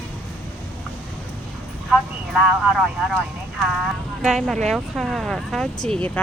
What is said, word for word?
ข้าวจี่ลาวอร่อยอร่อยไหมคะได้มาแล้วค่ะข้าวจี่